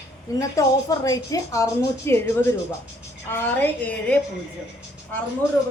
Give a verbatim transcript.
ഇന്നത്തെ offer rate അറുന്നൂറ്റി എഴുപത് രൂപ. ആറ് ഏഴ് പൂജ്യം അറുന്നൂറ് രൂപ